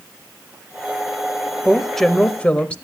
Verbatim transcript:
For General Phillips,